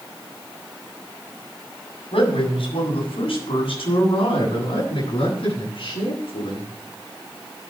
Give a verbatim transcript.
Redwing was one of the first birds to arrive, and I've neglected him shamefully.